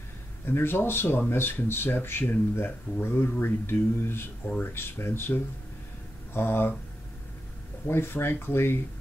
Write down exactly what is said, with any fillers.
And there's also a misconception that rotary dues are expensive. Uh, quite frankly,